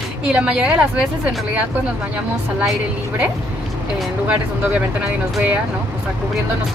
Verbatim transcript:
y la mayoría de las veces en realidad pues nos bañamos al aire libre, en lugares donde obviamente nadie nos vea, ¿no? O sea, cubriéndonos